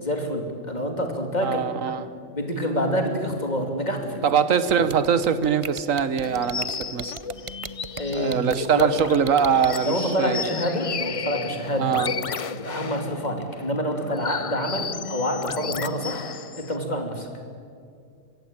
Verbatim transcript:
زي الفل. لو انت اتقنتها كان بيديك بعدها بيديك اختبار نجحت في طب هتصرف هتصرف منين في السنة دي على نفسك مثلا؟ إيه ولا تشتغل شغل بقى؟ لو انت طالع كشهادة لو طالع كشهادة آه. هم هيصرفوا عليك، انما لو انت طالع عقد عمل او عقد حر بمعنى صح انت مسؤول عن نفسك.